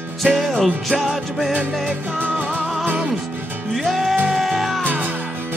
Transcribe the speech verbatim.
till judgment day comes. Yeah.